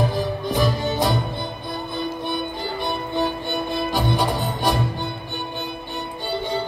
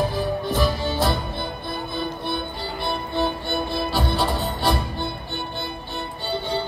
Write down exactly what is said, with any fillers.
(no speech)